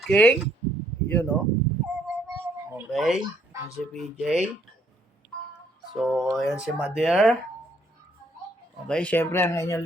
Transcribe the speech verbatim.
Okay? Yun, no? Okay. Yan si P J. So, yan si Mother. Okay, syempre ang inyong